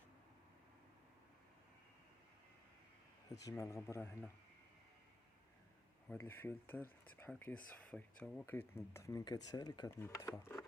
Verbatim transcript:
كتجمع الغبرة هنا، وهاد الفلتر بحال كيصفي حتى هو كيتنظف، من كتسالي كتنظفها.